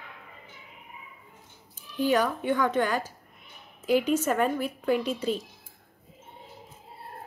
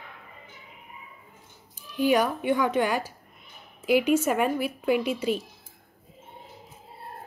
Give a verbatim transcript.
Here you have to add eighty-seven with twenty-three.